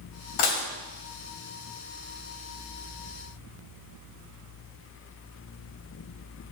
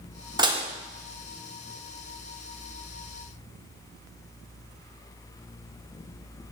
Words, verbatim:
(no speech)